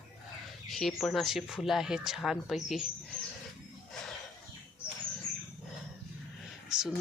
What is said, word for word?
ही पण अशी फुलं आहेत छानपैकी.